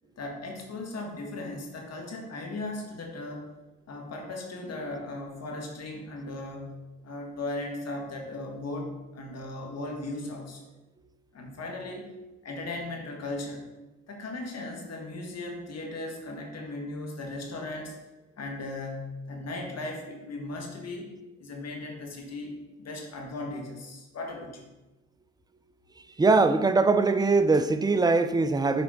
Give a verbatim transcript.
The exposure of difference, the culture ideas to that uh, uh, purpose to the uh, forestry and uh, uh, tolerance of that uh, board and uh, world views also. And finally, entertainment or culture. The connections, the museum, theaters, connected menus, the restaurants, and uh, the nightlife, it we must be is a maintain the city best advantages. What about you? Yeah, we can talk about like eh, the city life is having